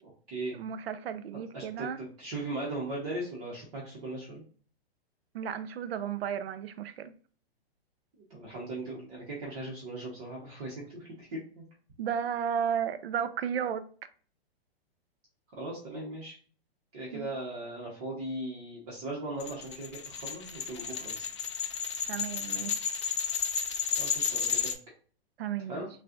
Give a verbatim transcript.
اوكي. مسلسل جديد أش... ت- ت- كده. تشوفي معايا ذا فامباير دايريز ولا اشوف معاك سوبر ناتشورال؟ لا نشوف ذا فامباير، ما عنديش مشكلة. طب الحمد لله انت قلت، انا كده كده مش عايز اشوف سوبر ناتشورال بصراحه كويس انت قلت كده. ده ذوقيات. خلاص تمام ماشي. كده كده مم. انا فاضي، بس بلاش بقى النهارده عشان كده كده اتاخرنا، ممكن بكره مثلا. تمام ماشي. خلاص قشطة، بكلمك. تمام اتفقنا. ماشي.